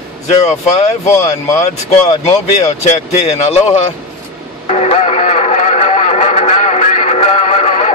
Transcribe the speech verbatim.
zero five one, Mod Squad Mobile checked in. Aloha.